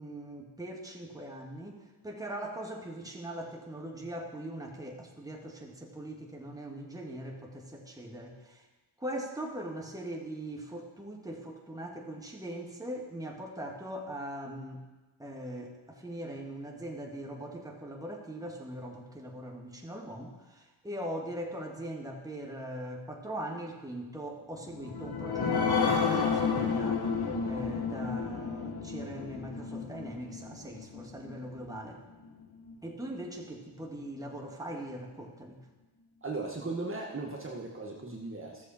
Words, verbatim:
per cinque anni, perché era la cosa più vicina alla tecnologia a cui una che ha studiato scienze politiche e non è un ingegnere potesse accedere. Questo, per una serie di fortuite e fortunate coincidenze, mi ha portato a, eh, a finire in un'azienda di robotica collaborativa. Sono i robot che lavorano vicino all'uomo, e ho diretto l'azienda per eh, quattro anni. Il quinto ho seguito un progetto eh, da C R M Microsoft Dynamics a Salesforce a livello globale. E tu invece che tipo di lavoro fai? Raccontami. Allora, secondo me non facciamo delle cose così diverse.